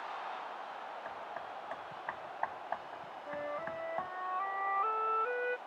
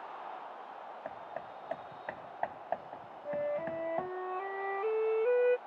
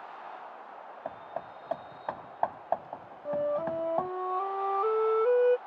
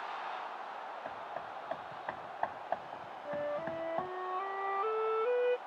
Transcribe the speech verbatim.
(no speech)